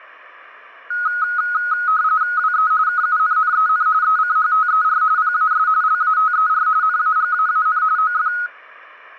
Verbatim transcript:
(no speech)